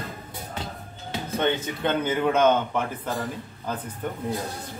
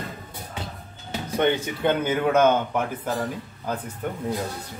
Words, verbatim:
So ఈ చిట్కాని మీరు కూడా పాటిస్తారని ఆశిస్తూ మీ యోగేష్.